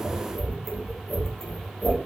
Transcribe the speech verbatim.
(no speech)